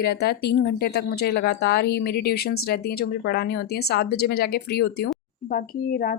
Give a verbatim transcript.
रहता है। तीन घंटे तक मुझे लगातार ही मेरी ट्यूशन्स रहती हैं जो मुझे पढ़ानी होती हैं। सात बजे मैं जाके फ्री होती हूँ। बाकी रात